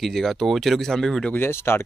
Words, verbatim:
कीजिएगा। तो चलो किसान भाई वीडियो को जाए स्टार्ट।